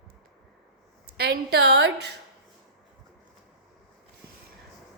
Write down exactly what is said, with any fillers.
entered